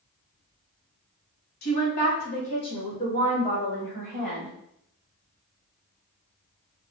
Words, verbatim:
She went back to the kitchen with the wine bottle in her hand.